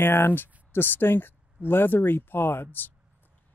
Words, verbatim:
and distinct leathery pods.